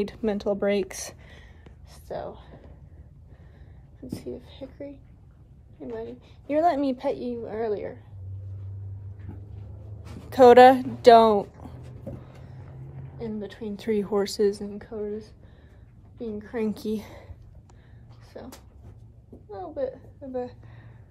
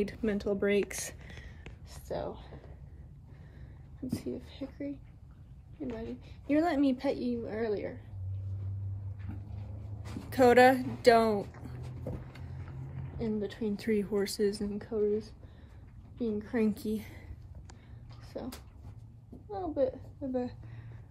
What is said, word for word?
mental breaks. So let's see if Hickory, you're ready. You're letting me pet you earlier. Coda, don't. In between three horses and Coda's being cranky. So a little bit of a